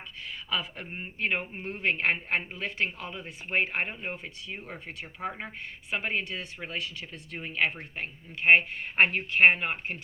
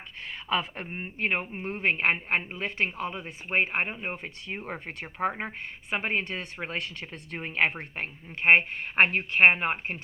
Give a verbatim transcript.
of um, you know, moving and, and lifting all of this weight. I don't know if it's you or if it's your partner. Somebody into this relationship is doing everything, okay? And you cannot continue